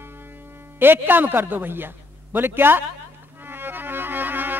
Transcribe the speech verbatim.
एक काम कर दो भैया। बोले क्या?